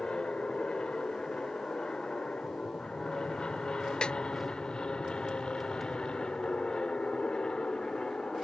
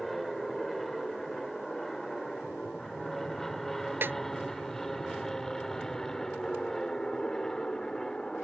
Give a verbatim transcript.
(no speech)